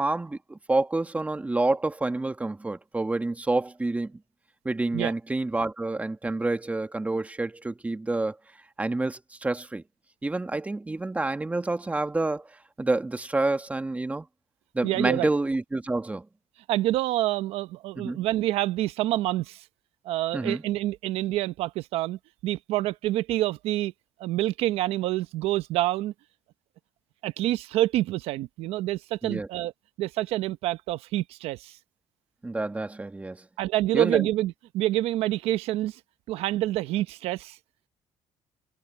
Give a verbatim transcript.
Farm b- focus on a lot of animal comfort, providing soft feeding, bedding Yeah. and clean water and temperature control sheds to keep the animals stress free. Even I think even the animals also have the the the stress and you know the Yeah, you're right. mental issues also. And you know, um, uh, uh, Hmm. when we have these summer months uh, Hmm. in, in in India and Pakistan, the productivity of the uh, milking animals goes down at least thirty percent. You know, there's such an Yes, uh, there's such an impact of heat stress. that that's right. Yes, And then, you know, even we are the, giving we are giving medications to handle the heat stress,